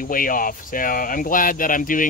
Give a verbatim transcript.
way off. So I'm glad that I'm doing